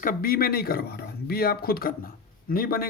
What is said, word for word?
इसका बी में नहीं करवा रहा हूँ, बी आप खुद करना, नहीं बनेगा